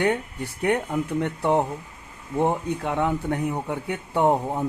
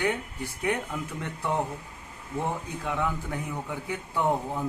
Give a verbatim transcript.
जिसके अंत में त हो, वो इकारांत नहीं होकर के त हो।